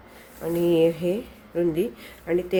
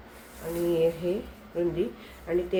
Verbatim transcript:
आणि हे रुंदी आणि ते